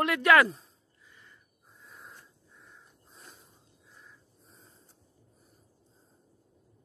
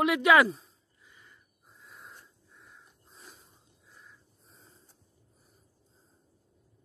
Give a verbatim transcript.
Ulit dyan.